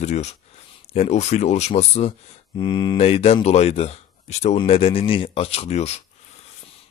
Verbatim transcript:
bildiriyor. Yani o fiil oluşması neyden dolayıydı? İşte o nedenini açıklıyor.